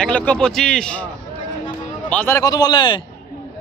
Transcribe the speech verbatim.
এক লক্ষ পঁচিশ। বাজারে কত বলে?